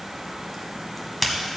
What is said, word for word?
(no speech)